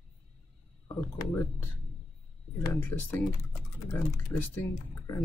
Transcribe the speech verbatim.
I'll call it event listing, event listing,